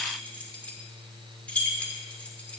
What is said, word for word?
(no speech)